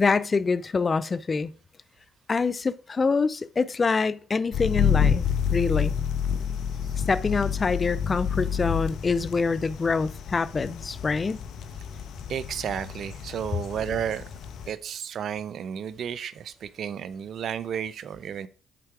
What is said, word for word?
That's a good philosophy. I suppose it's like anything in life, really. Stepping outside your comfort zone is where the growth happens, right? Exactly. So whether it's trying a new dish, speaking a new language, or even